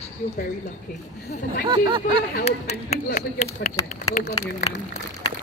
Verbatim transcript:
You're very lucky. Thank you for your help and good luck with your project. Well done, young man.